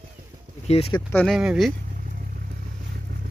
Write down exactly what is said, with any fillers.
देखिए इसके तने में भी